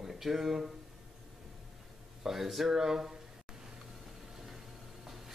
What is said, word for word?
point two five zero